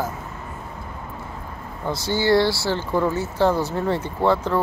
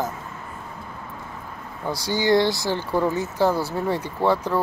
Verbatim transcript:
Así es el Corolita dos mil veinticuatro.